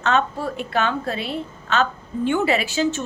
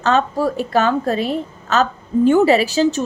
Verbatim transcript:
आप एक काम करें, आप न्यू डायरेक्शन चूज